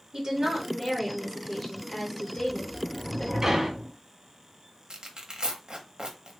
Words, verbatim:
He did not marry on this occasion, as did David, but